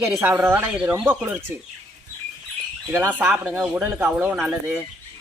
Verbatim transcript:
கீரை சாப்பிட்றதால இது ரொம்ப குளிர்ச்சி. இதெல்லாம் சாப்பிடுங்க, உடலுக்கு அவ்வளோ நல்லது.